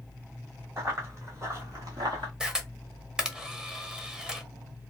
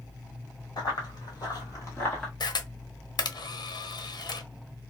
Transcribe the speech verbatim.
(no speech)